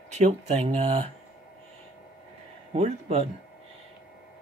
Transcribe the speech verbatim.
tilt thing. Uh, where's the button?